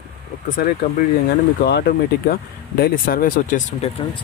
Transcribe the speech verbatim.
ఒక్కసారి కంప్లీట్ చేయగానే మీకు ఆటోమేటిక్గా డైలీ సర్వేస్ వచ్చేస్తుంటాయి ఫ్రెండ్స్.